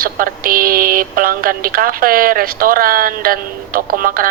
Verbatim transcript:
seperti pelanggan di kafe, restoran, dan toko makanan